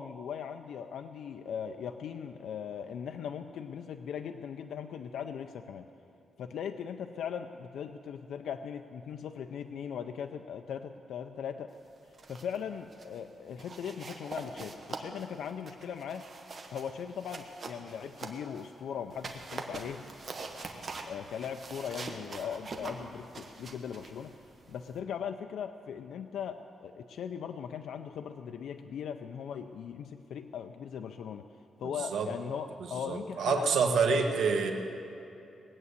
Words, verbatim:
من جوايا عندي عندي يقين ان احنا ممكن بنسبه كبيره جدا جدا ممكن نتعادل ونكسب كمان. فتلاقيك ان انت فعلا بترجع اتنين صفر اتنين اتنين وبعد كده تبقى تلاتة تلاتة. ففعلا الحته ديت ما كانتش موجوده عند تشافي. تشافي انا كانت عندي مشكله معاه. هو تشافي طبعا يعني لعيب كبير واسطوره ومحدش يختلف عليه كلاعب كوره يعني قدم كتير جدا لبرشلونه. بس هترجع بقى الفكره في ان انت تشافي برده ما كانش عنده خبره تدريبيه كبيره في ان هو يمسك فريق كبير زي برشلونه. فهو يعني هو هو يمكن اقصى فريق